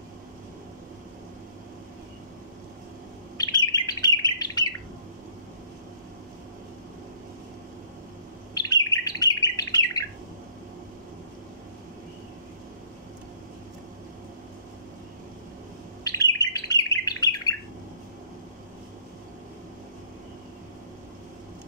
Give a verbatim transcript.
(no speech)